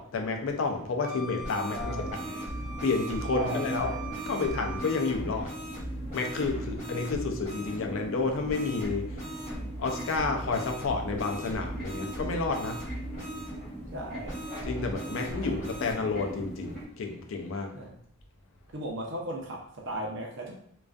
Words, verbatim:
แต่แม็กไม่ต้องเพราะว่าทีมเมทตามแม็กตั้งแต่เปลี่ยนกี่คนกันแล้วก็ไปทันก็ยังอยู่รอดแม็กคืออันนี้คือสุดๆจริงๆอย่างแลนโดถ้าไม่มีออสการ์คอยซัพพอร์ตในบางสนามก็ไม่รอดนะจริงแต่แบบแม็กอยู่สแตนด์อะโลนจริงๆเก่งเก่งมากคือผมมาชอบคนขับสไตล์แม็กซ์